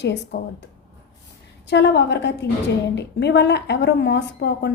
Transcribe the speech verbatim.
చేసుకోవద్దు. చాలా ఓవర్గా థింక్ చేయండి. మీ వల్ల ఎవరు మోసపోకుండా